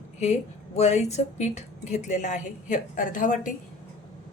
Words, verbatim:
हे वरईचं पीठ घेतलेलं आहे. हे अर्धा वाटी